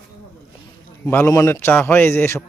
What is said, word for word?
ভালো মানের চা হয় এই যে এসব